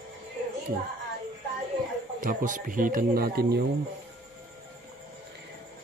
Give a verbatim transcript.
Tapos pihitan natin yung